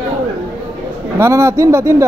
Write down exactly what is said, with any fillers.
ना ना ना तीनटा तीनटा